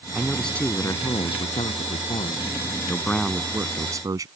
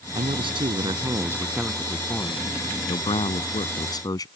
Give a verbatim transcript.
I noticed too that our hair was delicately formed, though brown with work and exposure.